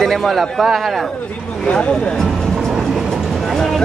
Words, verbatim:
Tenemos la pájara.